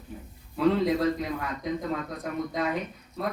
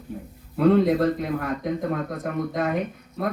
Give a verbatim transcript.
नाही. म्हणून label claim हा अत्यंत महत्त्वाचा मुद्दा आहे. मग